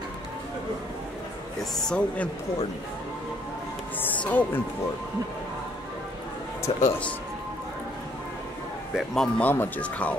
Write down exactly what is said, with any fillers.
It's so important, so important to us that my mama just called.